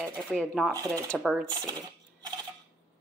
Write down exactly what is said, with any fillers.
if we had not put it to birdseed.